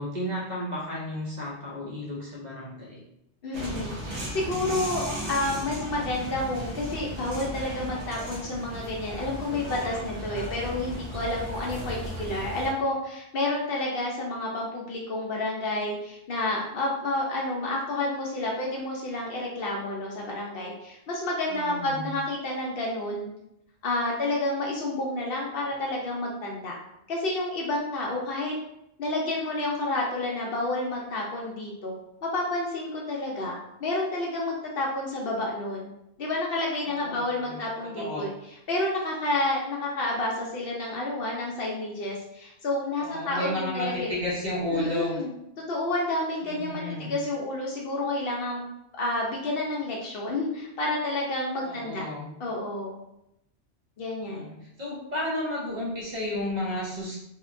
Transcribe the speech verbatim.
O tinatambakan yung sapa o ilog sa barangay? Mm. Siguro, ah, mas maganda kung kasi bawal talaga magtapon sa mga ganyan. Alam ko may batas nito, eh, pero hindi ko alam kung ano yung particular. Alam ko meron talaga sa mga pampublikong barangay na ma ma ano, maaktuhan mo sila, puwede mo silang ireklamo 'no, sa barangay. Mas maganda kapag Mm. nakakita ng gano'n, ah, talagang maisumbong na lang para talagang magtanda. Kasi yung ibang tao kahit nalagyan mo na yung karatula na bawal magtapon dito, mapapansin ko talaga meron talagang magtatapon sa baba nun. 'Di ba nakalagay na nga bawal Mm, magtapon dito, totoo. eh, pero nakaka nakakaabasa sila ng ano, ah, ng signages. So, nasa Oo, tao may din mga talaga, eh. matitigas yung ulo. Mm, totoo ang daming ganyan Mm. matitigas yung ulo siguro kailangan, ah, bigyan na ng leksyon para talagang magtanda. Oo. Oo. Ganyan. Mm. So, paano mag-uumpisa yung mga sus